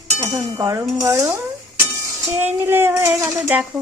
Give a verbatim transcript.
এখন গরম গরম খেয়ে নিলে হয়ে গেল। দেখো